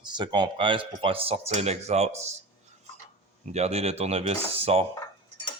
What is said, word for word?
se compresse pour faire sortir l'exhaust. Regardez, le tournevis sort